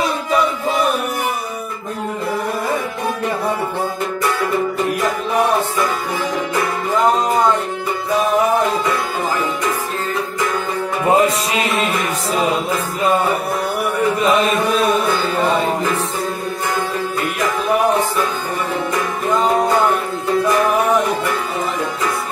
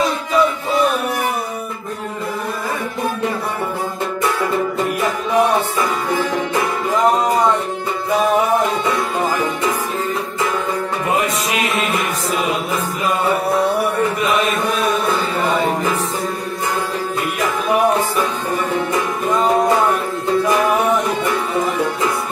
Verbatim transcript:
(no speech)